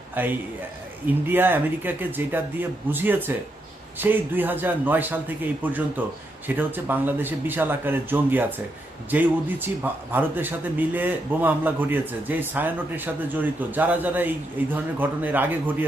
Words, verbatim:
এই ইন্ডিয়া আমেরিকাকে যেটা দিয়ে বুঝিয়েছে সেই দুই হাজার নয় সাল থেকে এই পর্যন্ত, সেটা হচ্ছে বাংলাদেশে বিশাল আকারের জঙ্গি আছে, যেই উদিচি ভারতের সাথে মিলে বোমা হামলা ঘটিয়েছে, যেই ছায়ানটের সাথে জড়িত, যারা যারা এই এই ধরনের ঘটনা এর আগে ঘটিয়েছে